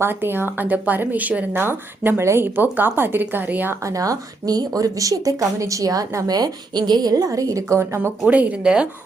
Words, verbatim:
பாத்தியா, அந்த பரமேஸ்வரன் தான் நம்மளை இப்போ காப்பாத்திருக்காருயா. ஆனா நீ ஒரு விஷயத்தை கவனிச்சியா, நம்ம இங்கே எல்லாரும் இருக்கோம், நம்ம கூட இருந்த